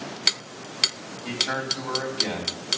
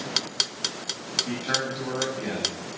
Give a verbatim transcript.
He turned to her again.